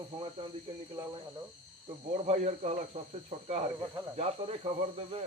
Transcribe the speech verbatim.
समय चांदी के निकला तो बड़ भाई हर कहलक सबसे छोटका हर जा तोरे खबर देवे